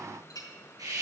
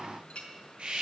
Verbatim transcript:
(no speech)